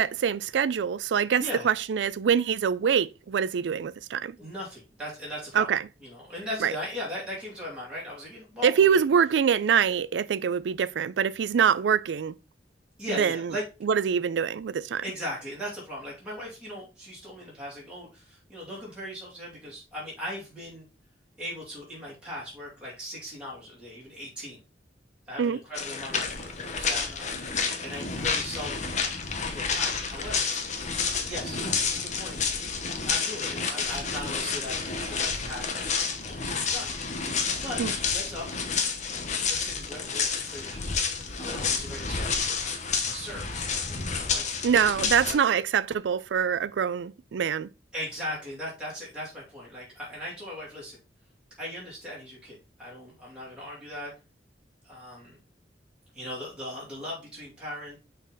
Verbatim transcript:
that same schedule. So I guess yeah. the question is, when he's awake, what is he doing with his time? Nothing. That's and that's a problem, okay. You know, and that's right. I, yeah, that, that came to my mind, right? I was like, well, if he was working at night, I think it would be different. But if he's not working, yeah, then yeah. Like, what is he even doing with his time? Exactly, and that's the problem. Like my wife, you know, she's told me in the past, like, oh, you know, don't compare yourself to him because I mean, I've been able to in my past work like sixteen hours a day, even eighteen. I have mm-hmm. an incredible amount of time, and I very seldom get time. However, yes, good point. Absolutely, I, I'm not going to say that I have done. But that's up. No, that's not acceptable for a grown man. Exactly. That that's it. That's my point. Like, and I told my wife, listen, I understand he's your kid. I don't. I'm not going to argue that. Um, you know, the, the the love between parent